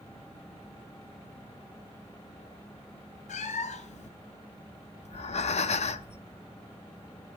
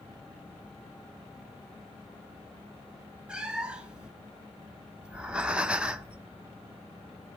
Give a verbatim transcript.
(no speech)